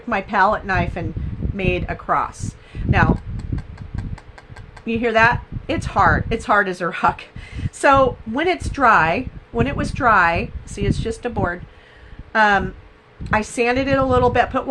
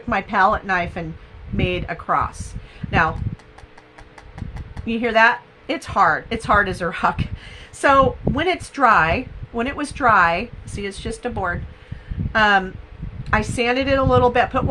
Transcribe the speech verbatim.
my palette knife and made a cross. Now, you hear that? It's hard. It's hard as a rock. So when it's dry, when it was dry, see, it's just a board, um, I sanded it a little bit, put